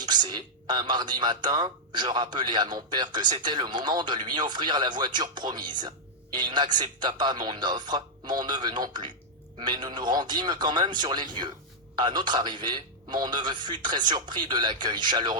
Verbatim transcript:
Un mardi matin, je rappelai à mon père que c'était le moment de lui offrir la voiture promise. Il n'accepta pas mon offre, mon neveu non plus. Mais nous nous rendîmes quand même sur les lieux. À notre arrivée, mon neveu fut très surpris de l'accueil chaleureux.